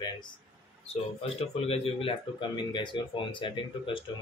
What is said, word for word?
friends. So first of all guys, you will have to come in guys your phone setting to customer